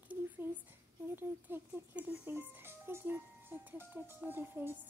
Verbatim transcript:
kitty face. I gotta take the kitty face. Thank you. I took the kitty face.